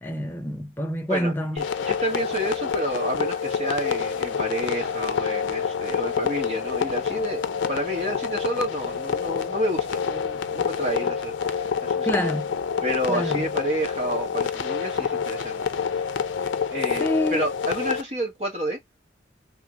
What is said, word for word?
eh, por mi Bueno, cuenta. yo, yo también soy de eso, pero a menos que sea en, en pareja o en, este, o en familia, ¿no? Ir al cine, para mí ir al cine solo no, no, no me gusta, no, no me atrae ir a hacer eso solo. Claro, Pero así claro. de pareja o con la familia sí es interesante. Eh, Sí. pero, ¿alguna vez has ido al cuatro D?